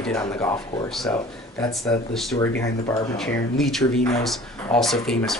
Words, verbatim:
did on the golf course. So that's the, the story behind the barber chair. And Lee Trevino's also famous